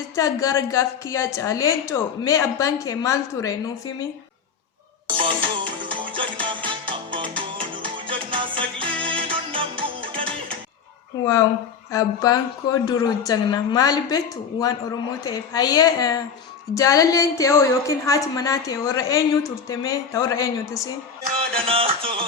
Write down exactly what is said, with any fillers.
Gargaaf kiyya caaleencoo mee abbaan kee maal ture nuuf himi? Waaw abbaan koo duruu jagna maal beektu waan Oromoo ta'eef hayyee jaalalleen ta'e yookiin haati manaa ta'e warra eenyu turte mee ta'urra eenyu tisiin?